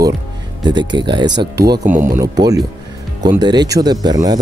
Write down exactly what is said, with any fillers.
Desde que Gaesa actúa como monopolio, con derecho de pernada